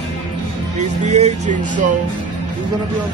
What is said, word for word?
He's de-aging, so he's gonna be on